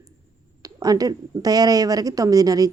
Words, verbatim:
అంటే తయారయ్యే వరకు తొమ్మిదిన్నర